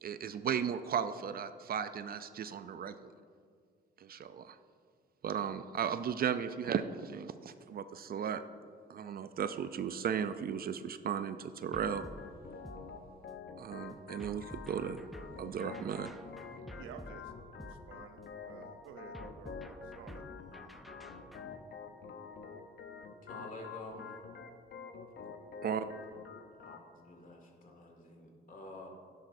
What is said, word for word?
is way more qualified than us just on the regular, inshallah. But um, Abdul Jami, if you had anything about the salat, I don't know if that's what you were saying or if you was just responding to Terrell. Um, and then we could go to Abdul Rahman. Yeah, I'm just responding. Uh, go ahead, Abdul Rahman. Well,